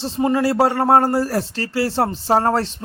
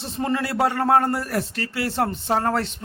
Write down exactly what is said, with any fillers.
Marxist മുന്നണി ഭരണമാണെന്ന് S D P I സംസ്ഥാന vice